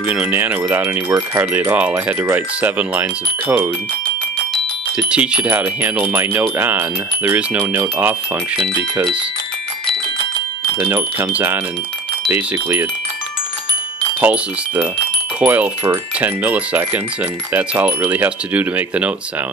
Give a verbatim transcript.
Arduino Nano without any work hardly at all. I had to write seven lines of code to teach it how to handle my note on. There is no note off function because the note comes on and basically it pulses the coil for ten milliseconds, and that's all it really has to do to make the note sound.